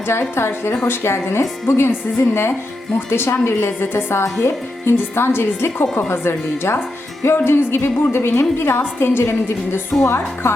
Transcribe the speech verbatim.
Acayip tariflere hoş geldiniz. Bugün sizinle muhteşem bir lezzete sahip Hindistan cevizli koko hazırlayacağız. Gördüğünüz gibi burada benim biraz tenceremin dibinde su var.